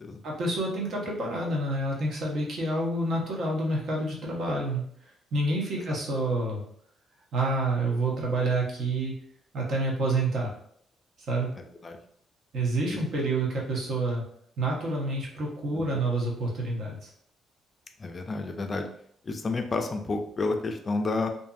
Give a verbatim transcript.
A pessoa tem que estar preparada, né, ela tem que saber que é algo natural do mercado de trabalho. Ninguém fica só: "Ah, eu vou trabalhar aqui até me aposentar", sabe. É verdade. Existe um período que a pessoa naturalmente procura novas oportunidades. É verdade, é verdade. Isso também passa um pouco pela questão da